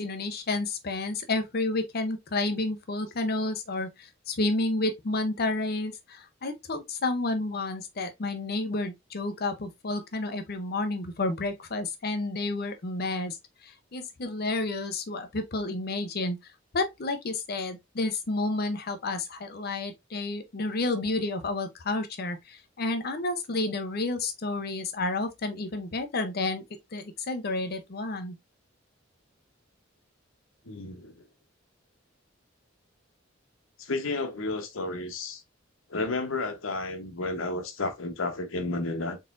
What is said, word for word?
Indonesian spends every weekend climbing volcanoes or swimming with manta rays. I told someone once that my neighbor dug up a volcano every morning before breakfast and they were amazed. It's hilarious what people imagine. But like you said, this moment help us highlight the, the real beauty of our culture. And honestly, the real stories are often even better than the exaggerated one. Hmm. Speaking of real stories, I remember a time when I was stuck in traffic in Manila.